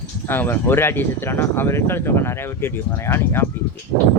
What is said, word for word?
அங்கே பாருங்க ஒரு அடி செத்துறான்னா அவன் ரெட் கலர் சோக்கா நிறையா வெட்டி அடிப்பாங்க யானை அப்படி இருக்குது